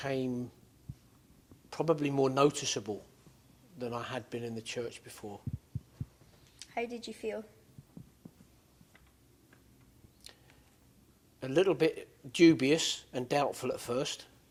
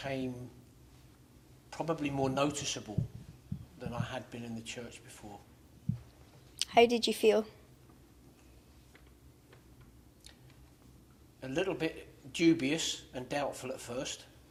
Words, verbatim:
became probably more noticeable than I had been in the church before. How did you feel? A little bit dubious and doubtful at first,